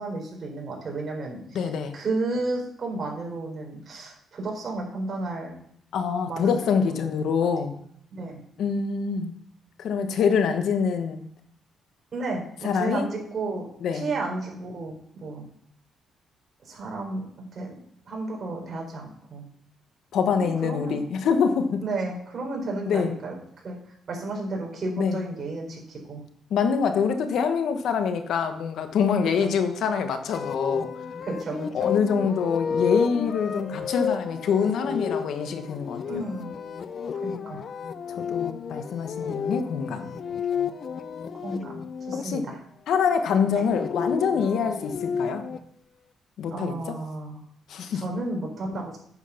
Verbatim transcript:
일 수도 있는 것 같아요. 왜냐면 네네. 그것만으로는 도덕성을 판단할 아 도덕성 기준으로? 네. 음. 그러면 죄를 안 짓는 네. 사람이? 죄 안 짓고 네. 피해 안 주고 뭐 사람한테 함부로 대하지 않고 법 안에 있는 그러면 우리. 네. 그러면 되는 게 네. 아닐까요? 그 말씀하신 대로 기본적인 네. 예의는 지키고. 맞는 것 같아요. 우리 또 대한민국 사람이니까 뭔가 동방예의지국 사람에 맞춰서 그쵸, 그쵸. 어느 정도 예의를 좀 갖춘 사람이 좋은 사람이라고 인식이 되는 것 같아요. 음, 그러니까 저도 말씀하신 내용에 공감. 공감. 좋습니다. 혹시 사람의 감정을 완전히 이해할 수 있을까요? 못하겠죠? 어, 저는 못한다고